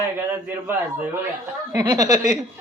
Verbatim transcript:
काय करा तिरपा असतोय बघा